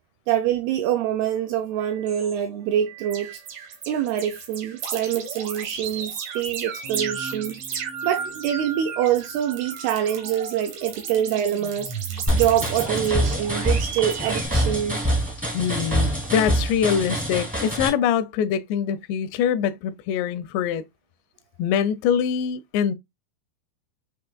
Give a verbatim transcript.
There will be a moments of wonder like breakthroughs in a medicine, climate solutions, space exploration. But there will be also be challenges like ethical dilemmas, job automation, digital addiction. Hmm, that's realistic. It's not about predicting the future, but preparing for it mentally and